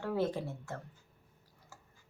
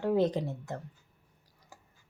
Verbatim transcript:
వేగనిద్దాం.